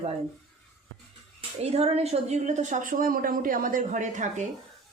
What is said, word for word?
পারেন। এই ধরনের সবজিগুলো তো সব সময় মোটামুটি আমাদের ঘরে থাকে।